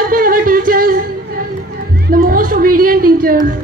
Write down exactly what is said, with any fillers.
For our teachers, the most obedient teachers.